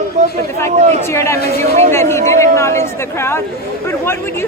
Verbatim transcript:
But the fact that they cheered, I'm assuming that he did acknowledge the crowd. But what would you